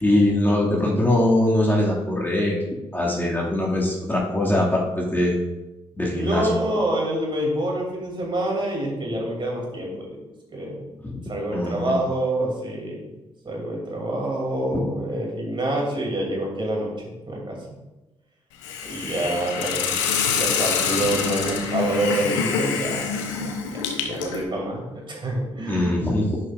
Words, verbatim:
y no, de pronto no, no sales a correr, a hacer alguna pues otra cosa aparte pues de, del gimnasio. No, en el béisbol el fin de semana y es que ya no me queda más tiempo, tío. Es que salgo del Mm, trabajo, así, salgo del trabajo, el gimnasio y ya llego aquí en la noche, en la casa. Y ya, ya calculo nueve, sábado, domingo y ya, ya no doy para más. mm.